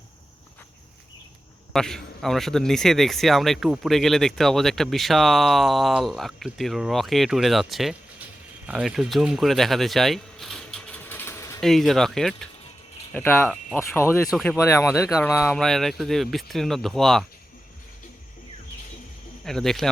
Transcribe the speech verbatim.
আমরা শুধু নিচে দেখছি, আমরা একটু উপরে গেলে দেখতে পাবো যে একটা বিশাল আকৃতির রকেট উড়ে যাচ্ছে। আমি একটু জুম করে দেখাতে চাই। এই যে রকেট, এটা সহজেই চোখে পড়ে আমাদের, কারণ আমরা এর একটু যে বিস্তীর্ণ ধোঁয়া এটা দেখলে